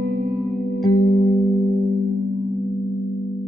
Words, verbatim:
(no speech)